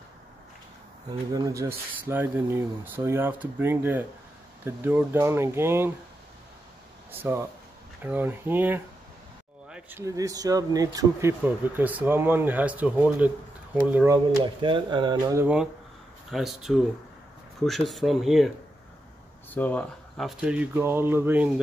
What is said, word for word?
and we're gonna just slide the new one. So you have to bring the the door down again, so around here. Oh, actually this job needs two people, because someone has to hold it hold the rubber like that, and another one has to push it from here. So after you go all the way in the